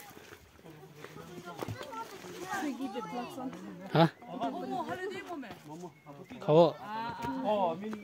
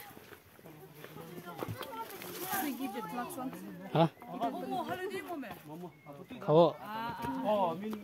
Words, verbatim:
hả? Khẩu